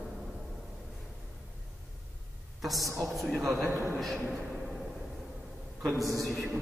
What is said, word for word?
dass es auch zu ihrer Rettung geschieht, können sie sich